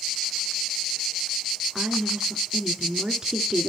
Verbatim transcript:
I never saw anything more tasty